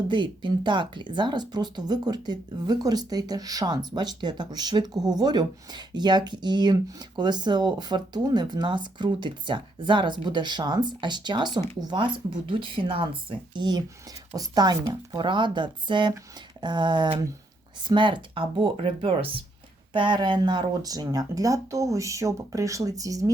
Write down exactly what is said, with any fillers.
колоди Пентаклі. Зараз просто використайте шанс. Бачите, я так швидко говорю, як і колесо фортуни в нас крутиться. Зараз буде шанс, а з часом у вас будуть фінанси. І остання порада – це е, смерть або реберс, перенародження. Для того, щоб прийшли ці зміни,